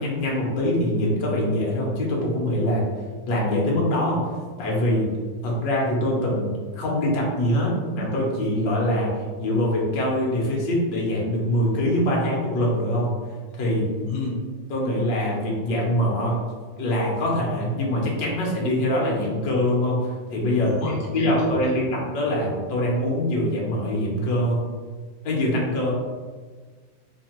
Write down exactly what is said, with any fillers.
Nhăn nhăn một tí thì nhìn có vẻ dễ thôi, chứ tôi cũng không nghĩ là làm dễ tới mức đó. Tại vì thật ra thì tôi từng không đi tập gì hết, mà tôi chỉ, gọi là, dựa vào việc calorie deficit để giảm được mười ký ba tháng một lần, được hông? Thì Ừm. tôi nghĩ là việc giảm mỡ là có thể, nhưng mà chắc chắn nó sẽ đi theo đó là giảm cơ luôn hông? Thì bây giờ Đúng rồi, chính lý do mà tôi đang đi tập đó là tôi đang muốn vừa giảm mỡ vừa giảm cơ, ê, vừa tăng cơ.